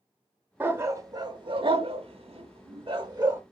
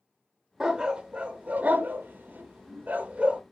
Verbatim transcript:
(no speech)